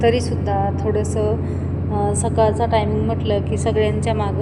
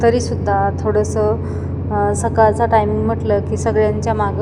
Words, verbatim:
तरीसुद्धा थोडंसं सकाळचा टायमिंग म्हटलं की सगळ्यांच्या मागं